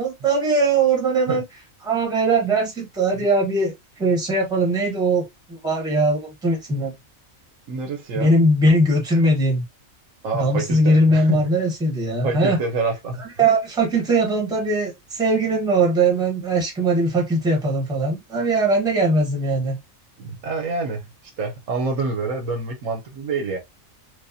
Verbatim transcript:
Tabii ya oradan hemen ama beyler ders bitti hadi ya bir e, şey yapalım neydi o var ya unuttum isimleri. Neresi ya? Benim beni götürmediğin Aa, damsız fakülte. gerilmeyen var neresiydi ya? Ha? Fakülte terasta. Ya bir fakülte yapalım tabii sevgilin de orada hemen aşkım hadi bir fakülte yapalım falan. Tabii ya ben de gelmezdim yani. Ha, yani işte anladığın üzere dönmek mantıklı değil ya.